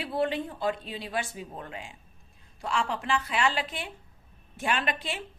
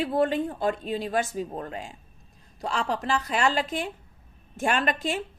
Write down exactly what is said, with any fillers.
भी बोल रही हूँ और यूनिवर्स भी बोल रहे हैं। तो आप अपना ख्याल रखें, ध्यान रखें।